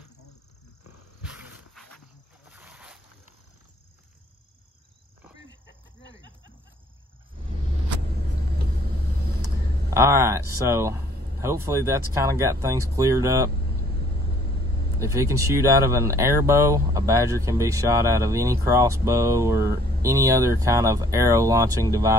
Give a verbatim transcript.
All right, so hopefully that's kind of got things cleared up. If he can shoot out of an air bow, a Badger can be shot out of any crossbow or any other kind of arrow launching device.